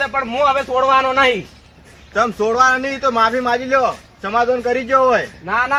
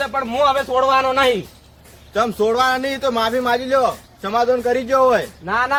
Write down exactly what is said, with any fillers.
પણ હું હવે છોડવાનો નહીં. તમે છોડવાના નહીં તો માફી માંગી લો, સમાધાન કરી જો હોય. ના ના